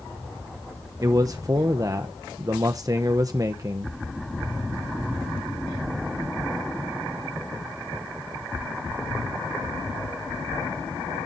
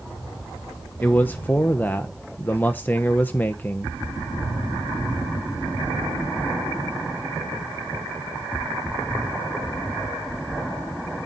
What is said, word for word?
It was for that the mustanger was making.